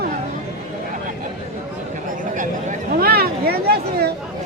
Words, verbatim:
ఏం చేసి